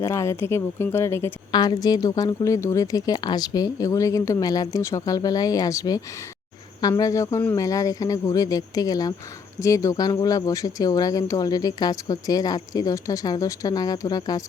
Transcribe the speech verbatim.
যারা আগে থেকে বুকিং করে রেখেছে। আর যে দোকানগুলি দূরে থেকে আসবে এগুলি কিন্তু মেলার দিন সকালবেলায় আসবে। আমরা যখন মেলার এখানে ঘুরে দেখতে গেলাম যে দোকানগুলো বসেছে ওরা কিন্তু অলরেডি কাজ করছে, রাত্রি দশটা সাড়ে দশটা নাগাদ ওরা কাজ